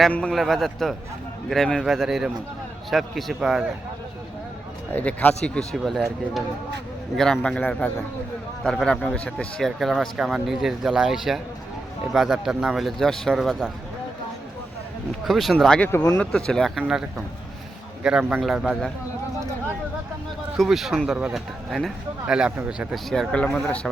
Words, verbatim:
গ্রাম বাংলার বাজার তো, গ্রামের বাজার এরকম সব কিছু পাওয়া যায়। এটা খাসি খুশি বলে আর কি, গ্রাম বাংলার বাজার। তারপরে আপনাদের সাথে শেয়ার করলাম আজকে আমার নিজের জেলা আইসা। এই বাজারটার নাম হলো যশোর বাজার। খুবই সুন্দর, আগে খুব উন্নত ছিল, এখন এরকম গ্রাম বাংলার বাজার। খুবই সুন্দর বাজারটা, তাই না? তাহলে আপনাদের সাথে শেয়ার করলাম বন্ধুরা।